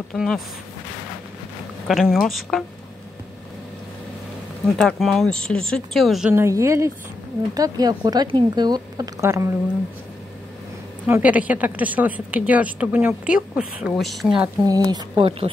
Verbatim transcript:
Вот у нас кормежка. Вот так малыш лежит, те уже наелись. Вот так я аккуратненько его подкармливаю. Во-первых, я так решила все-таки делать, чтобы у него привкус очень не испортился.